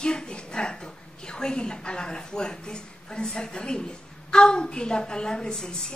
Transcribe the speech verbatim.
cualquier destrato que juegue en las palabras fuertes pueden ser terribles, aunque la palabra es el cierre